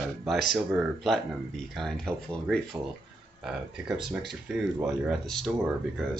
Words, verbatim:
Uh, buy silver, platinum, be kind, helpful, and grateful. Uh, pick up some extra food while you're at the store because